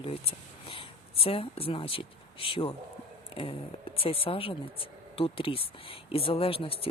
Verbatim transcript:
встановлюється. Це значить, що е, цей саджанець тут ріс, і в залежності